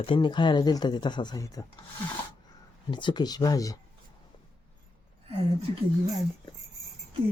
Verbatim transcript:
त्यांनी खायला दिलं तर ते तसाच आहे इथं. आणि चुकीची भाजी चुकीची भाजी